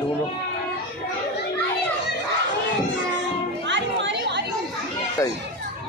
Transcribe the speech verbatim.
Hey.